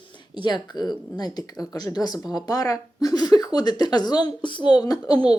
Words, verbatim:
як, знаєте, кажуть, два сапога пара, виходите разом, условно, умовно.